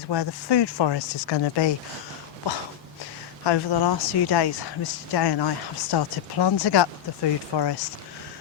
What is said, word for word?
where the food forest is going to be. Well, over the last few days, Mister J and I have started planting up the food forest.